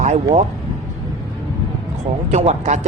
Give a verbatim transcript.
สายวอล์กของจังหวัดกาญจนบุรี